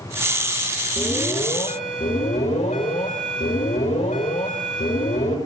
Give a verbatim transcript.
(no speech)